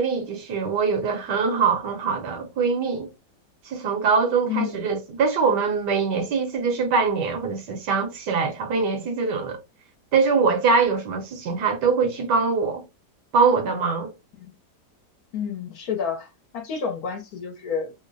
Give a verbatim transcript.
以就是我有个很好很好的闺蜜，是从高中开始认识，但是我们每联系一次就是半年或者是想起来才会联系这种的。但是我家有什么事情，她都会去帮我帮我的忙。嗯，是的，那这种关系就是